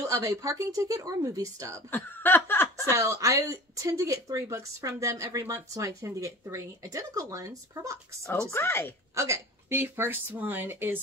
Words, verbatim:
of a parking ticket or movie stub. So I tend to get three books from them every month, so I tend to get three identical ones per box. Okay. Okay. The first one is